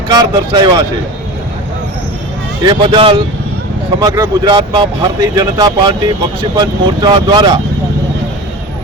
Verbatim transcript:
car દર્શાવ્યા છે એ બદલ સમગ્ર ગુજરાતમાં ભારતીય જનતા પાર્ટી બક્ષીપંચ મોરચા દ્વારા